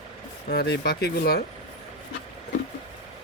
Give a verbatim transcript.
আর এই বাকিগুলা